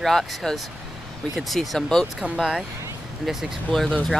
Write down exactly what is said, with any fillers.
rocks because we could see some boats come by and just explore those rocks.